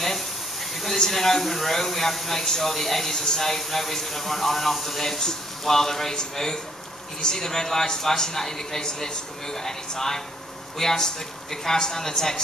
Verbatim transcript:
Okay? Because it's in an open room, we have to make sure the edges are safe. Nobody's going to run on and off the lifts while they're ready to move. You can see the red lights flashing, that indicates the lifts can move at any time. We ask the, the cast and the tech